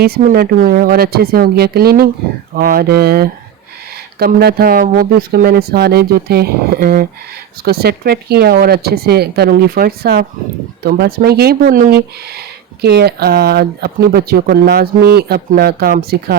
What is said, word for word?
बीस मिनट हुए और अच्छे से हो गया क्लीनिंग। और कमरा था वो भी उसको मैंने सारे जो थे उसको सेट वेट किया और अच्छे से करूँगी फर्श साफ। तो बस मैं यही बोलूँगी कि अपनी बच्चियों को लाजमी अपना काम सिखा